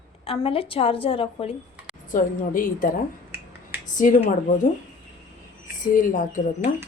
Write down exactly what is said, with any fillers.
ಆಮೇಲೆ ಚಾರ್ಜರ್ ಹಾಕ್ಕೊಳ್ಳಿ. ಸೊ ಇಲ್ಲಿ ನೋಡಿ ಈ ಥರ ಸೀಲು ಮಾಡ್ಬೋದು. ಸೀಲ್ ಹಾಕಿರೋದನ್ನ